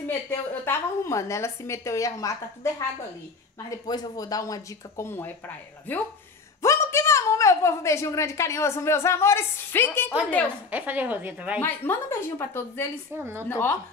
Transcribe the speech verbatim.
meteu, eu tava arrumando, né? Ela se meteu e arrumar, tá tudo errado ali. Mas depois eu vou dar uma dica como é pra ela, viu? Vamos que vamos, meu povo. Beijinho grande, carinhoso, meus amores. Fiquem com Deus. É fazer Roseta, vai. Mas manda um beijinho pra todos eles. Eu não tô... Ó,